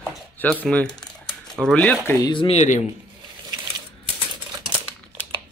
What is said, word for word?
Сейчас мы рулеткой измерим